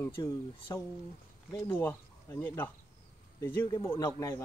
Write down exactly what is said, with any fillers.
trừ sâu vẽ bùa và nhện đỏ để giữ cái bộ nọc này vào.